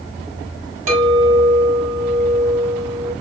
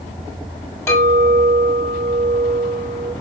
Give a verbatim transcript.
(no speech)